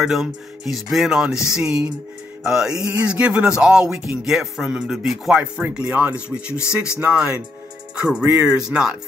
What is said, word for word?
him. He's been on the scene. Uh, he's given us all we can get from him, to be quite frankly honest with you. six nine career is not